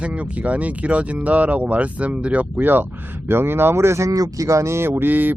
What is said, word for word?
생육기간이 길어진다라고 말씀드렸고요. 명이나물의 생육기간이 우리